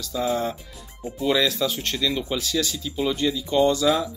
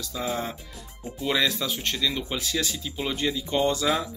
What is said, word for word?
sta, oppure sta succedendo qualsiasi tipologia di cosa,